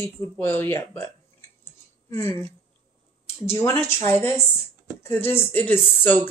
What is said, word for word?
seafood boil yet, but mm. do you want to try this? Because it is, it is so good.